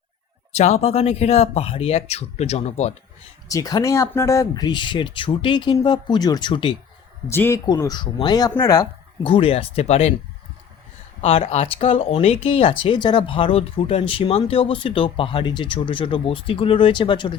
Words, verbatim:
চা বাগানে ঘেরা পাহাড়ি এক ছোট্ট জনপদ, যেখানে আপনারা গ্রীষ্মের ছুটি কিংবা পুজোর ছুটি যে কোনো সময়ে আপনারা ঘুরে আসতে পারেন। আর আজকাল অনেকেই আছে যারা ভারত ভুটান সীমান্তে অবস্থিত পাহাড়ি যে ছোট ছোট বস্তিগুলো রয়েছে বা ছোট